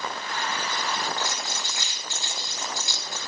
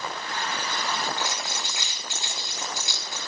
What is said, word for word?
(no speech)